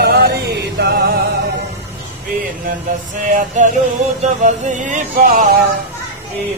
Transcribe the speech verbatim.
पीर न दसिया दरूद वज़ीफ़ा